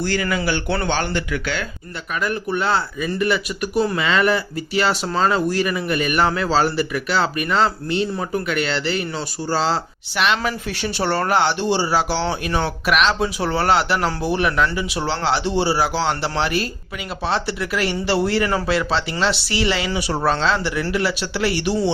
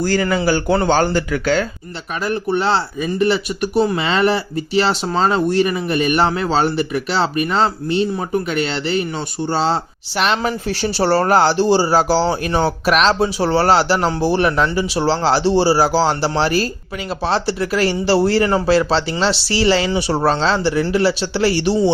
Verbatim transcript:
உயிரினங்கள் கொண்டு வாழ்ந்துட்டு இருக்கு. இந்த கடலுக்குள்ள ரெண்டு லட்சத்துக்கும் மேல வித்தியாசமான உயிரினங்கள் எல்லாமே வாழ்ந்துட்டு இருக்கு. அப்படின்னா மீன் மட்டும் கிடையாது, இன்னும் சுறா, சாமன் ஃபிஷ்ன்னு சொல்லுவோம்ல அது ஒரு ரகம், இன்னும் கிராப்னு சொல்லுவோம்ல அதான் நம்ம ஊர்ல நண்டுன்னு சொல்லுவாங்க அது ஒரு ரகம். அந்த மாதிரி இப்ப நீங்க பாத்துட்டு இருக்கிற இந்த உயிரினம் பெயர் பாத்தீங்கன்னா சீ லைன்னு சொல்றாங்க. அந்த ரெண்டு லட்சத்துல இதுவும்